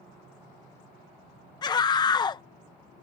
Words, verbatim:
(no speech)